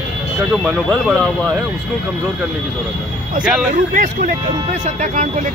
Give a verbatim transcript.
का जो मनोबल बढ़ा हुआ है उसको कमजोर करने की जरूरत है। क्या रूपेश को लेकर, रूपेश हत्याकांड को लेकर